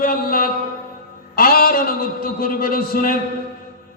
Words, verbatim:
আল্লাহ আর অনুগত্য করবে শুনেন